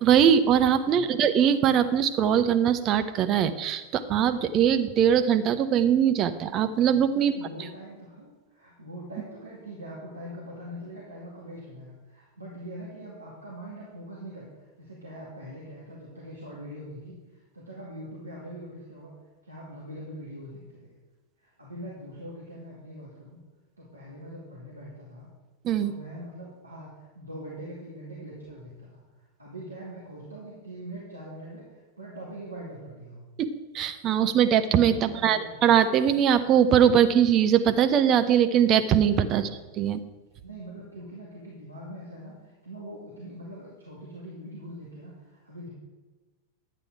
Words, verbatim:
वही। और आपने अगर एक बार आपने स्क्रॉल करना स्टार्ट करा है, तो आप एक डेढ़ घंटा तो कहीं नहीं जाता है, आप मतलब रुक नहीं पाते हो। वो टाइम तो खैर ठीक है, आपको टाइम का पता नहीं चलेगा, टाइम आपका वेस्ट हो जाएगा। बट ये है ना कि आप आपका माइंड आप फोकस नहीं कर, जैसे क्या है, पहले क्या था, जब तक ये शॉर्ट वीडियो नहीं थी, तब तक आप यूट्यूब पे, आपने भी नोटिस किया होगा कि आप लंबी लंबी वीडियोस देखते थे। अभी मैं दूसरों की क्या, मैं अपनी ही बात करूं, तो पहले मैं जब पढ़ने बैठता था, हम्म। तो मैं मतलब हाँ, दो घंटे के तीन घंटे के लेक्चर देखता था। अभी क्या है, मैं खोजता हूँ कि तीन मिनट चार मिनट में पूरा टॉपिक ही माइंड में पढ़ लिया हो। हाँ, उसमें डेप्थ में इतना पढ़ा पढ़ाते भी नहीं, आपको ऊपर ऊपर की चीजें पता चल जाती है, लेकिन डेप्थ नहीं पता चलती है। नहीं मतलब क्योंकि ना, क्योंकि दिमाग में ऐसा है ना कि मैं वो इतनी मतलब छोटी छोटी वीडियोस देख के ना, अभी